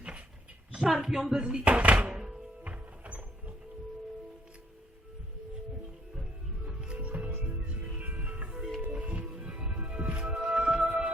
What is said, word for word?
Szarpią bezlitosnie.